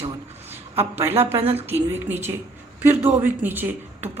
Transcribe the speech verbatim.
अब पहला पैनल तीन वीक नीचे, फिर दो वीक नीचे, तो